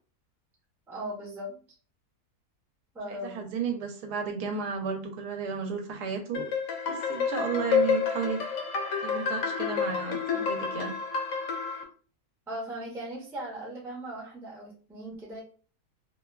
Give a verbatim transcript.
اه بالظبط. مش عايزة ف احزنك، بس بعد الجامعة برضو كل واحد هيبقى مشغول في حياته. بس ان شاء الله يعني تحاولي keep in touch كده مع صاحبتك يعني. اه فاهمك، يعني نفسي على الاقل فاهمه واحده او اتنين كده